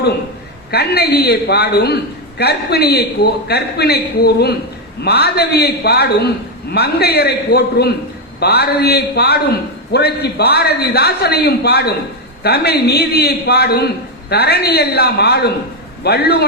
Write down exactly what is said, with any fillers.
கண்ணகியை பாடும் கற்பிணியை கற்பினை கூறும் மாதவியை பாடும் மங்கையரை போற்றும் பாரதியை பாடும் புரட்சி பாரதிதாசனையும் பாடும் தமிழ் நீதியை பாடும் தரணி எல்லாம் ஆளும் வள்ளுவன்